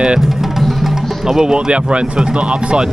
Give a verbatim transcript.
I will walk the other end so it's not upside down.